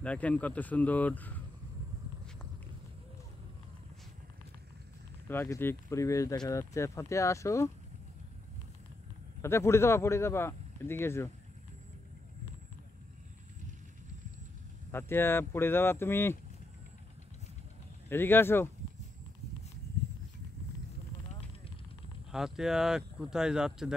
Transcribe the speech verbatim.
দেখেন কত সুন্দর প্রাকৃতিক পরিবেশ দেখা যাচ্ছে। ফাতিয়া আসো, ফাতিয়া পড়ে যাবা পড়ে যাবা এদিকে এসো। ফাতিয়া পড়ে যাবা, তুমি এদিকে আসো। ফাতিয়া কোথায় যাচ্ছে?